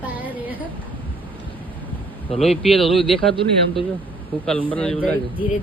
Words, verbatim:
તો લોહી પીએ તો લોહી દેખાતું નહીં આમ તો જો ફૂકાલ મરેલું લાગે.